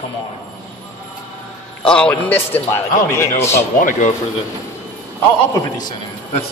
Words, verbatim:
Come on. Oh, it missed him by like I don't even inch. know if I want to go for the... I'll, I'll put fifty cent in. That's